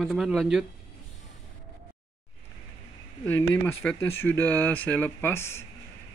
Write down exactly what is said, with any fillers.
Teman-teman, lanjut. Nah, ini MOSFET-nya sudah saya lepas.